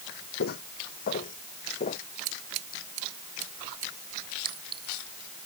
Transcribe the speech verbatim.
(no speech)